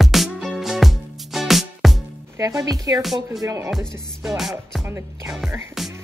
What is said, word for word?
Definitely be careful because we don't want all this to spill out on the counter.